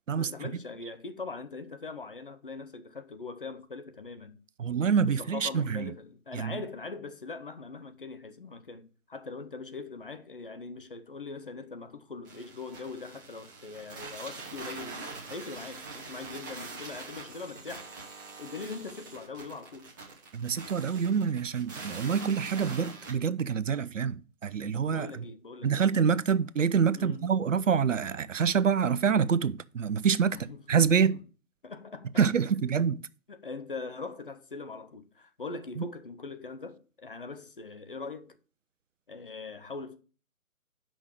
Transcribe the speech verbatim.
نمسته. بتعملش هي اكيد طبعا، انت انت فئه معينه هتلاقي نفسك دخلت جوه فئه مختلفه تماما، والله ما بيفرقش بثقافه معايا مختلفه. انا يعني. عارف انا عارف بس لا، مهما مهما كان يا حازم، مهما كان حتى لو انت مش هيفرق معاك، يعني مش هتقول لي مثلا ان انت لما هتدخل وتعيش جوه الجو ده حتى لو هت- يعني اوقات كتير قليل، هيفرق معاك هيفرق معاك جدا. مش كده هتبقى مش كده مرتاح. الدليل ان انت سبته بعد اول يوم على طول. انا سبته بعد اول يوم يعني عشان والله كل حاجه بجد بجد كانت زي الافلام اللي هو بقول لك ايه بقول لك ايه دخلت المكتب لقيت المكتب امم بتاعه رفعه على خشبه رافعه على كتب، ما- مفيش مكتب حاسس بيا. بجد. انت رحت تحت السلم على طول. بقول لك ايه، فكك من كل الكلام ده. انا بس آه، ايه رايك، آه، حاول